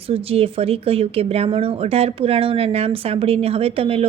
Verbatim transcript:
સૂતજીએ ફરી કહ્યું કે બ્રાહ્મણો, અઢાર પુરાણોના નામ સાંભળીને હવે તમે લોકો